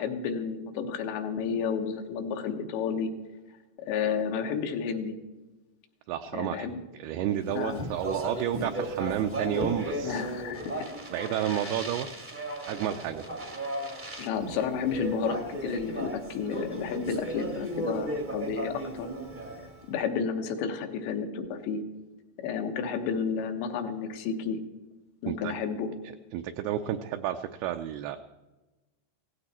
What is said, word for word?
باحب المطابخ العالمية وبالذات المطبخ الإيطالي، آآ ما باحبش الهندي. لأ حرام يعني عليك، باحب الهندي دوّة آه. هو آه بيوجع في الحمام تاني يوم، بس بعيد عن الموضوع دوّة أجمل حاجة. لأ بصراحة ما باحبش البهارات كتير اللي في الأكل، باحب الأكل يبقى كده طبيعي أكتر، باحب اللمسات الخفيفة اللي بتبقى فيه، آآ ممكن أحب ال المطعم المكسيكي، ممكن أنت أحبه. أنت كده ممكن تحب على فكرة ال